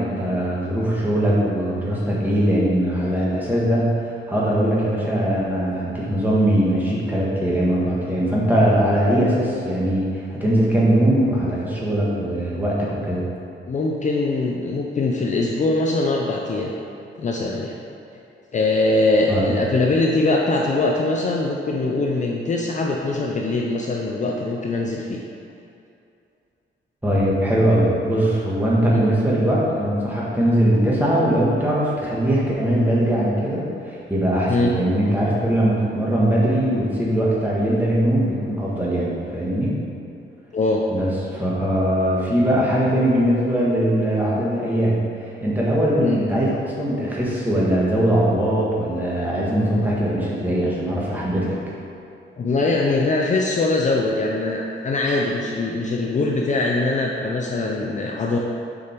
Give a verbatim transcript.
أنت ظروف شغلك ودراستك إيه، لأن على الأساس ده هاقدر أقول لك يا باشا أنا هادّيك نظام يمشّيك تلات أيام، أربع أيام، فأنت على أي أساس يعني هتنزل كام يوم على أساس شغلك ووقتك وكده؟ ممكن ممكن في الاسبوع مثلا اربع ايام مثلا يعني. آه آه. الافيلابيلتي بقى بتاعت الوقت مثلا ممكن نقول من تسعة ل اتناشر بالليل مثلا الوقت اللي ممكن انزل فيه. طيب حلو أوي. بُص، هو أنت بالنسبة للوقت أنا أنصحك تنزل من تسعة ولو تعرف تخلّيها كمان بدري عن كده يبقى أحسن، امم. لإن أنت عارف كل لمّا تتمرّن بدري وتسيب الوقت بتاع بالليل ده للنوم بيكون أفضل يعني، فاهمني؟ اه. بس ففي بقى حاجة تاني بالنسبة لعدد الأيام، أنت الأول قُل لي أنت عايز أصلًا تخس والّا تزوّد عضلات والّا عايز النظام بتاعك يبقى ماشي إزاي عشان أعرف أحدد لك؟ والله يعني لا اخس ولا ازود، يعني انا انا عادي، مش ال... مش الجول بتاعي ان انا ابقى مثلا عضلات